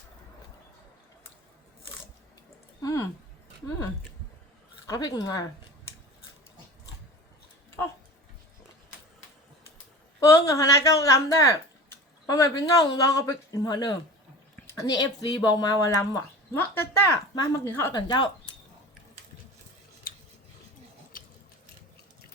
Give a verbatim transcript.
อืมอืมก็พริกไงเฟิงกับคณะเจ้าลำได้ทำไมพี่น้องลองเอาไปกินพอเดิมอันนี้เอฟซีบอกมาว่าลำอ่ะเนาะต้าต้ามามากินข้าวกันเจ้า